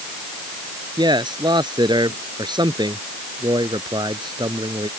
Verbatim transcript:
Yes, lost it, or, or something, Roy replied, stumbling